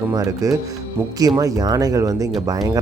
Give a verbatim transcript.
இருக்குது. முக்கியமாக யானைகள் வந்து இங்கே பயங்கர